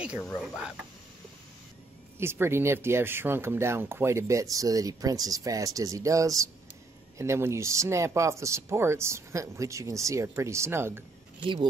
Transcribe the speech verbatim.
Make a robot. He's pretty nifty. I've shrunk him down quite a bit so that he prints as fast as he does. And then when you snap off the supports, which you can see are pretty snug, he will